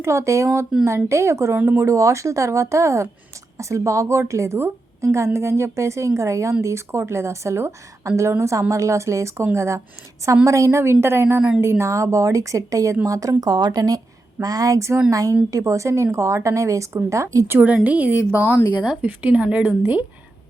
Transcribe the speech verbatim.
Cloth ఏమవుతుందంటే ఒక రెండు మూడు వాషుల తర్వాత అసలు బాగోట్లేదు. ఇంకా అందుకని చెప్పేసి ఇంకా రయాన్ తీసుకోవట్లేదు అసలు. అందులోనూ సమ్మర్లో అసలు వేసుకోం కదా. సమ్మర్ అయినా వింటర్ అయినానండి నా బాడీకి సెట్ అయ్యేది మాత్రం కాటనే. మ్యాక్సిమం నైంటీ పర్సెంట్ నేను కాటనే వేసుకుంటా. ఇది చూడండి, ఇది బాగుంది కదా, ఫిఫ్టీన్ హండ్రెడ్ ఉంది.